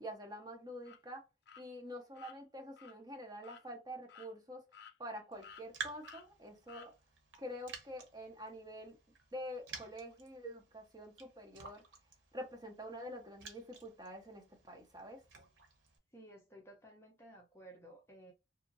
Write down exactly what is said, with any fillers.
y hacerla más lúdica. Y no solamente eso, sino en general la falta de recursos para cualquier cosa. Eso creo que en, a nivel de colegio y de educación superior representa una de las grandes dificultades en este país, ¿sabes? Sí, estoy totalmente de acuerdo. Eh,